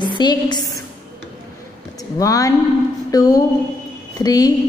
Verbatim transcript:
six, one, two, three,